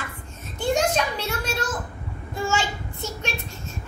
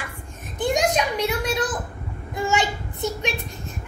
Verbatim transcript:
These are some middle middle like secrets